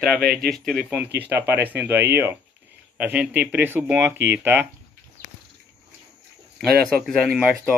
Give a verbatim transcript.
através desse telefone que está aparecendo aí, ó. A gente tem preço bom aqui, tá? Olha só que os animais top.